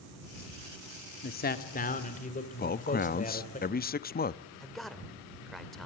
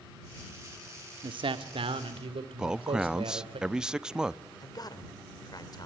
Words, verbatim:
He sat down and he looked more Bulb closely at crowns her. every six months. I've got him, cried Tom.